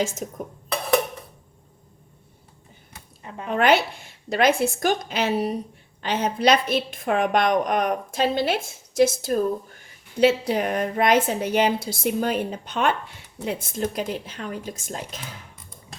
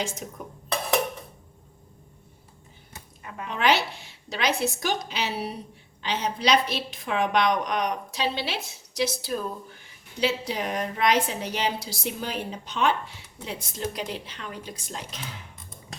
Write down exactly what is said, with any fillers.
rice to cook. Alright, the rice is cooked and I have left it for about uh, ten minutes just to let the rice and the yam to simmer in the pot. Let's look at it, how it looks like.